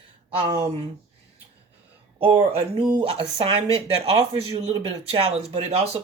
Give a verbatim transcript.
um, or a new assignment that offers you a little bit of challenge, but it also